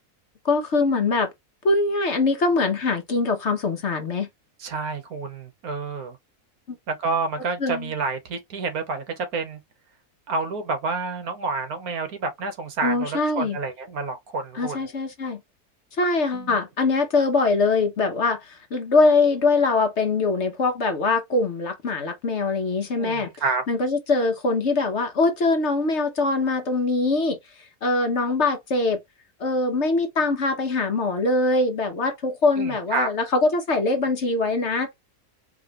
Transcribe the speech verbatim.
ก็คือเหมือนแบบ พูดง่าย ๆ อันนี้ก็เหมือนหากินกับความสงสารไหม? ใช่คุณ เออ อือ แล้วก็มันก็คือ ก็จะมีหลายทริกที่เห็นบ่อย ๆ ก็จะเป็นเอารูปแบบว่าน้องหมา น้องแมวที่แบบน่าสงสาอ๋อ ร โดนใรชถชน อะ่ ไรอย่างเงี้ย มาหลอกคนอา ใชคุณ ่ ๆ ๆ ใช่ค่ะ อันเนี้ยเจอบ่อยเลย แบบว่า ล ด้วย ด้วยเราอะเป็นอยู่ในพวกแบบว่ากลุ่มรักหมารักแมว อะไรงี้ ใช่ไหม อืม ครับ มันก็จะเจอคนที่แบบว่า โอ้ เจอน้องแมวจรมาตรงนี้ เอ่อ น้องบาดเจ็บ เอ่อ ไม่มีตังค์พาไปหาหมอเลย แบบว่าทุกคนอืม แบบวค่รา ับ แล้วเขาก็จะใส่เลขบัญชีไว้นะ